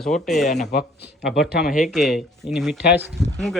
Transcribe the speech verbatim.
સોટે અને ભઠ્ઠામાં હેકે એની મીઠાશ શું